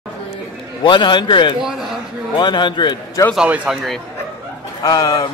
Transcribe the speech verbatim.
one hundred. one hundred. one hundred. Joe's always hungry. Um,